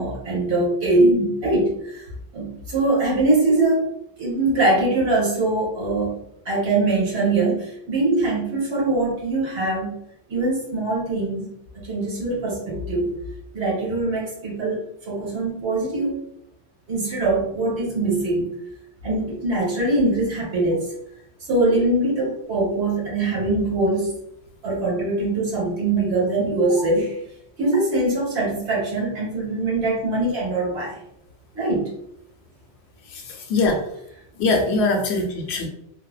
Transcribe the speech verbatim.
and uh, caring, right? So happiness is a in gratitude also. Uh, I can mention here being thankful for what you have, even small things changes your perspective. Gratitude makes people focus on positive instead of what is missing, and it naturally increases happiness. So living with a purpose and having goals or contributing to something bigger than yourself gives a sense of satisfaction and fulfillment that money cannot buy, right? Yeah, yeah, you are absolutely true.